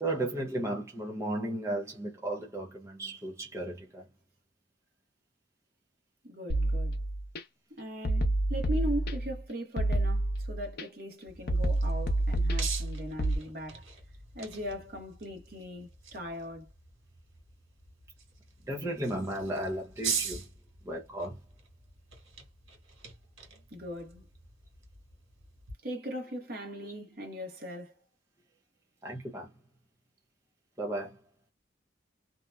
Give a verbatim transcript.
Uh, definitely, ma'am. Tomorrow morning, I'll submit all the documents to security card. Good, good. And let me know if you're free for dinner so that at least we can go out and have some dinner and be back as we are completely tired. Definitely, ma'am. I'll, I'll update you by call. Good. Take care of your family and yourself. Thank you, ma'am. Bye bye.